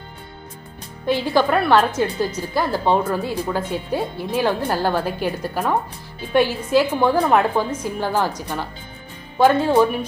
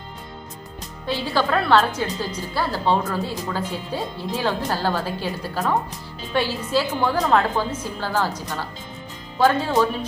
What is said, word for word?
இதுக்கப்புறம் மறைச்சி எடுத்து வச்சுருக்க அந்த பவுடர் வந்து இது கூட சேர்த்து எண்ணெயில் வந்து நல்லா வதக்கி எடுத்துக்கணும். இப்போ இது சேர்க்கும் போது நம்ம அடுப்பை வந்து சிம்மில் தான் வச்சுக்கணும். குறைஞ்சது ஒரு நிமிஷம்